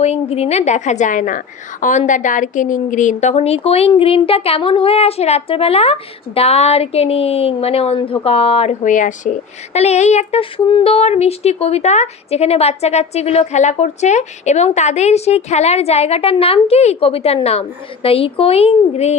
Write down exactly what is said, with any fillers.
ইকোয়িং গ্রিনে দেখা যায় না, অন দ্য ডার্কেনিং গ্রিন। তখন ইকোয়িং গ্রিনটা কেমন হয়ে আসে রাত্রেবেলা? ডার্কেনিং মানে অন্ধকার হয়ে আসে। তাহলে এই একটা সুন্দর মিষ্টি কবিতা যেখানে বাচ্চা কাচ্চিগুলো খেলা করছে এবং তাদের সেই খেলার জায়গাটার নাম কি? কবিতার নাম দ্য ইকোয়িং গ্রিন।